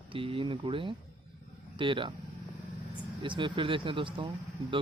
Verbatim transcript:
तीन गुणे तेरह। इसमें फिर देखते हैं दोस्तों, दो